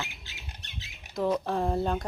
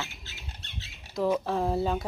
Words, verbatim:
তো লঙ্কা